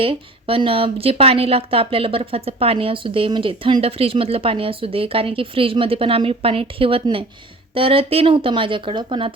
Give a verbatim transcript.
पण जे पाणी लागतं आपल्याला बर्फाचं पाणी असू दे, म्हणजे थंड फ्रीजमधलं पाणी असू दे, कारण की फ्रीजमध्ये पण आम्ही पाणी ठेवत नाही, तर ते नव्हतं माझ्याकडं. पण आता